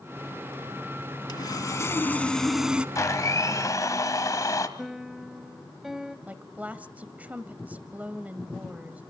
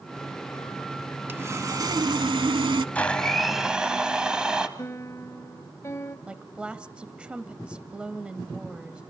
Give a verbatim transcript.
Like blasts of trumpets blown in wars,